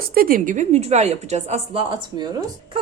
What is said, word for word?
Dediğim gibi mücver yapacağız. Asla atmıyoruz.